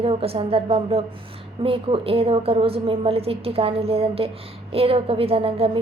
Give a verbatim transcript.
ఏదో ఒక సందర్భంలో మీకు ఏదో ఒక రోజు మిమ్మల్ని తిట్టి కానీ లేదంటే ఏదో ఒక విధానంగా